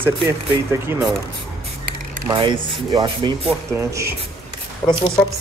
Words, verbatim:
ser perfeito aqui não, mas eu acho bem importante. Agora são só